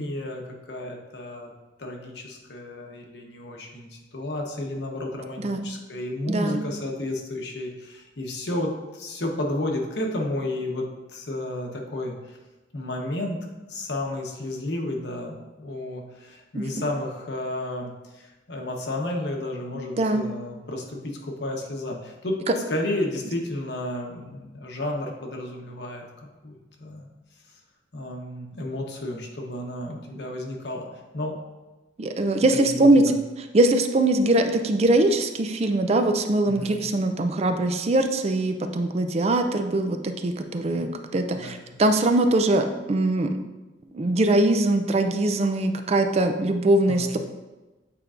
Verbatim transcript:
И какая-то трагическая или не очень ситуация, или наоборот Да. романтическая, и Да. музыка соответствующая. И всё вот, всё подводит к этому. И вот, э, такой момент, самый слезливый, да, у не Мгм. самых, э, эмоциональных даже может, Да. э, проступить скупая слеза. Тут И как скорее действительно, м, жанр подразумевает какую-то, ам, эмоцию, чтобы она у тебя возникала. Но Е э, если какие-нибудь, вспомнить да. если вспомнить геро такие героические фильмы, да, вот с Мелом Мгм. Гибсоном, там "Храброе сердце", и потом "Гладиатор" был, вот такие, которые как-то это там всё равно тоже, м, героизм, трагизм и какая-то любовная Мгм. исто